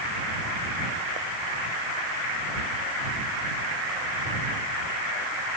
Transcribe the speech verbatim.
(no speech)